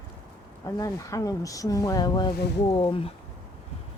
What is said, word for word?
and then hang them somewhere where they're warm